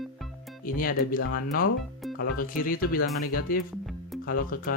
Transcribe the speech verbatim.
Ini ada bilangan nol, kalau ke kiri itu bilangan negatif, kalau ke kanan